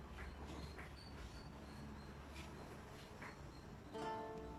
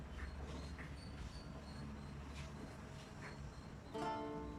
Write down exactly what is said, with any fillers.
(no speech)